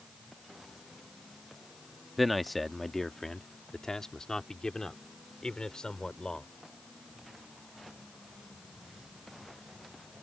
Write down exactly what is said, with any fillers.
Then I said, my dear friend, the task must not be given up, even if somewhat long.